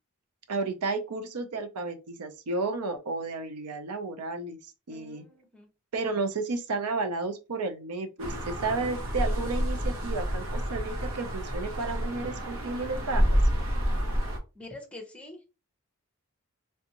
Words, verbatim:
Ahorita hay cursos de alfabetización o, o de habilidades laborales, eh, Ujú. pero no sé si están avalados por el M E P. ¿Usted sabe de alguna iniciativa acá en Costa Rica que funcione para mujeres con crímenes bajos? Vieras que sí,